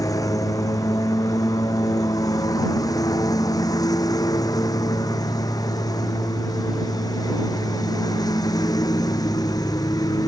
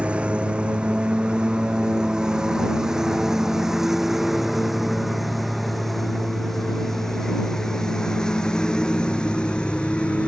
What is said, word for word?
(no speech)